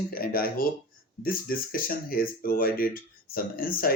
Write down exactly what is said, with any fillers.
and I hope this discussion has provided some insight